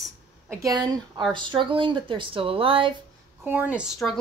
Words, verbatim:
again, are struggling, but they're still alive. Corn is struggling.